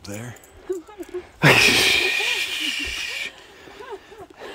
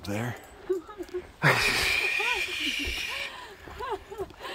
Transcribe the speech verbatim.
There.